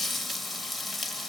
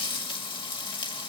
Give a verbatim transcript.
(no speech)